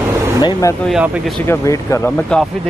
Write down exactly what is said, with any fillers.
नहीं, मैं तो यहाँ पे किसी का वेट कर रहा हूँ। मैं काफ़ी